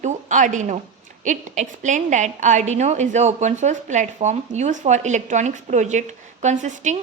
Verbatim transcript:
to Arduino. It explained that Arduino is an open source platform used for electronics project consisting